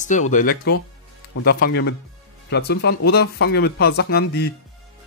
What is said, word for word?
oder Elektro. Und da fangen wir mit Platz fünf an. Oder fangen wir mit ein paar Sachen an, die